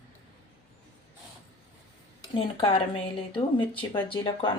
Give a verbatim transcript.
నేను కారం వేయలేదు. మిర్చి బజ్జీలకు